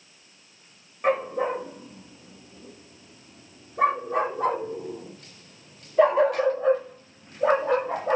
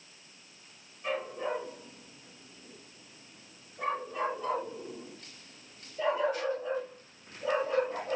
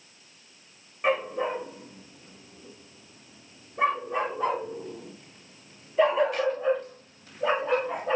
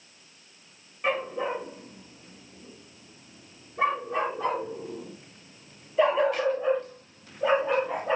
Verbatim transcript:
(no speech)